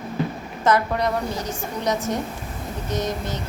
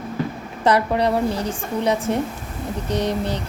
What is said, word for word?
তারপরে আবার মেয়ের স্কুল আছে, এদিকে মেয়ে